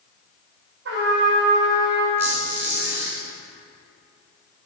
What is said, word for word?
(no speech)